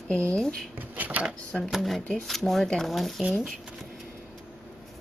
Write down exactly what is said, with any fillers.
inch, about something like this, smaller than one inch.